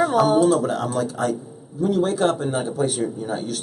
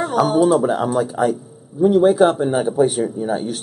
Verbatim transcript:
I'm well, no, but I'm like I. When you wake up in like a place you're you're not used to.